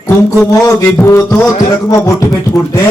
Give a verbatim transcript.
కుంకుమో విభూతో తిలకమో బొట్టు పెట్టుకుంటే